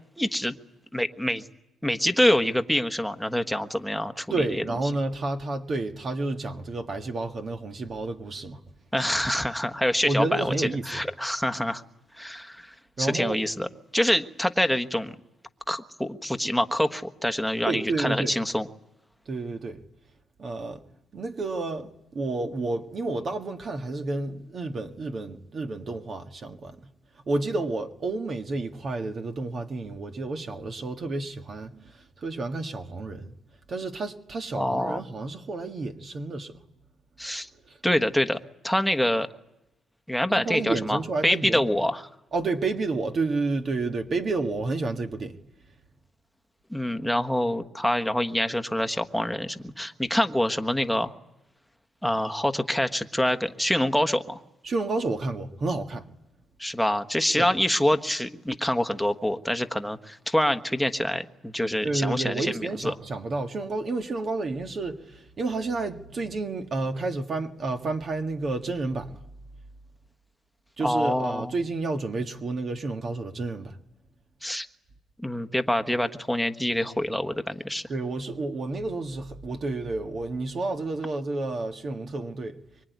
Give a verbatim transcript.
一直每每每集都有一个病是吗？然后他就讲怎么样处理这对，些东西。然后呢，他他对他就是讲这个白细胞和那个红细胞的故事嘛，还有血小板，我觉得这个我记得 很有意思。是挺有然后意思的，就是他带着一种科普普及嘛，科普，但是呢，让对你看得很对对轻松。对对对，呃，那个我我因为我大部分看还是跟日本日本日本动画相关的。我记得我欧美这一块的这个动画电影，我记得我小的时候特别喜欢特别喜欢看小黄人，但是他他小黄人哦，好像是后来衍生的是吧？对的对的，他那个原版电他后来影叫什么衍生出来，他《卑鄙的演我》。哦对，卑鄙的我，对对对对对对，卑鄙的我，我很喜欢这部电影。嗯，然后他然后延伸出来小黄人什么的。你看过什么那个呃《How to Catch a Dragon》驯龙高手吗？驯龙高手我看过，很好看。是吧？这实际上对一说是你看过很多部，但是可能突然让你推荐起来，你就是对对对，想不起来这我一时间些名字。想想不到驯龙高，因为驯龙高手已经是，因为他现在最近呃开始翻呃翻拍那个真人版了，就是呃哦，最近要准备出那个驯龙高手的真人版。嗯，别把别把这童年记忆给毁了，我的感觉是。对，我是我我那个时候是很我对对对，我你说到这个这个这个驯龙特工队，